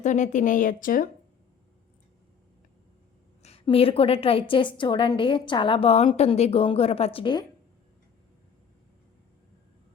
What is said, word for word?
తోనే తినేయచ్చు. మీరు కూడా ట్రై చేసి చూడండి, చాలా బాగుంటుంది గోంగూర పచ్చడి.